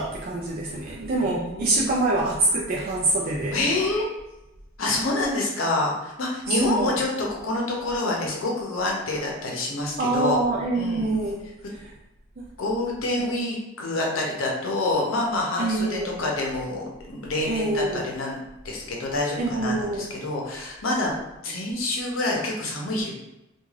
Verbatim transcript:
って感じですね。でもいっしゅうかんまえは暑くて半袖で。ええ、あ、そうなんですか。まあ、日本もちょっとここのところはね、すごく不安定だったりしますけど、ああ、えうん。え、ゴールデンウィークあたりだと、まあまあ半袖とかでも例年だとあれなんですけど、大丈夫えかななんですけえ、ど、まだ先週ぐらい結構寒い日